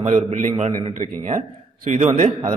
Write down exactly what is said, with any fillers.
இந்த மாதிரி ஒரு பில்டிங் மேலே நின்றுட்டு இருக்கீங்க. ஸோ இது வந்து